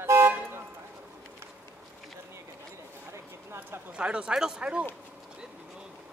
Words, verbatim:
side हो side हो side हो